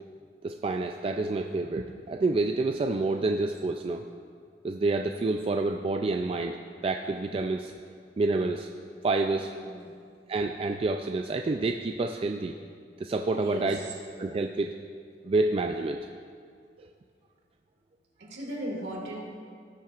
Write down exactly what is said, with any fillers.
the spinach, that is my favorite. I think vegetables are more than just foods, no? Because they are the fuel for our body and mind, packed with vitamins, minerals, fibers, and antioxidants. I think they keep us healthy. They support our diet Yes. and help with weight management. Actually, they're important